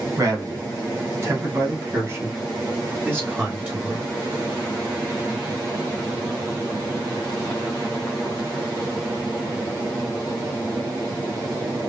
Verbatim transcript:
Gravity, tempered by the parachute, is kind to her.